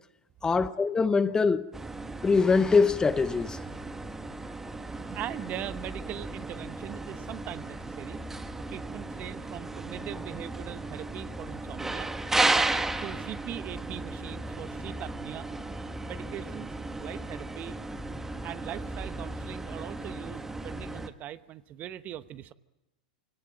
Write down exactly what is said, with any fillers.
are fundamental preventive strategies. And uh, medical intervention is sometimes necessary. Treatments range from cognitive behavioral therapy for insomnia to C PAP machines for sleep apnea. Medications, light therapy, and lifestyle counseling are also used depending on the type and severity of the disorder.